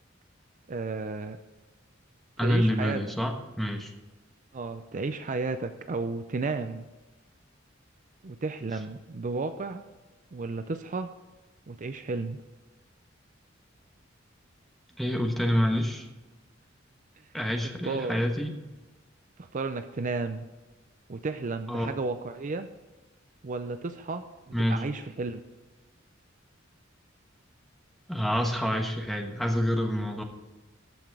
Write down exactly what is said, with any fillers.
آه، انا تعيش اللي بالي حياتك. صح، ماشي. اه تعيش حياتك او تنام وتحلم بواقع، ولا تصحى وتعيش حلم؟ ايه قول تاني معلش. اعيش ايه تختار حياتي؟ تختار انك تنام وتحلم بحاجة اه، واقعية، ولا تصحى وتبقى ماشي. عايش في حلم؟ هصحى واعيش في حالي، عايز اجرب الموضوع.